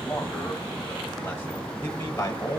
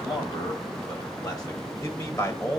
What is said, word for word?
longer, less. Hit me by all